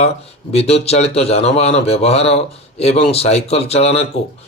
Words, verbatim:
ବିଦ୍ୟୁତ୍ ଚାଳିତ ଯାନବାହନ ବ୍ୟବହାର ଏବଂ ସାଇକେଲ ଚାଳନାକୁ